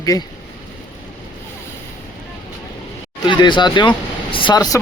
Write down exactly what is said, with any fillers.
ਤੁਸੀਂ ਦੇਖ ਸਕਦੇ ਹੋ ਸਰਸ